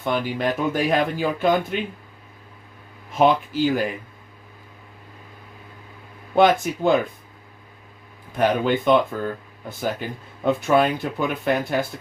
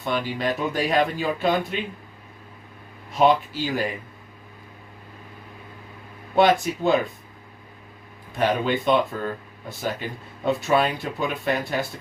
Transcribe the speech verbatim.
funny metal they have in your country? Hawk Elaine. What's it worth? Padaway thought for a second of trying to put a fantastic